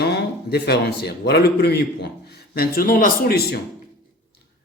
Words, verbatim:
différentielle. Voilà le premier point. Maintenant, la solution.